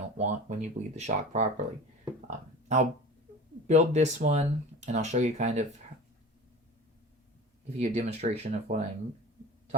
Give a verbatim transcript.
don't want when you bleed the shock properly. Um, I'll build this one and I'll show you kind of give you a demonstration of what I'm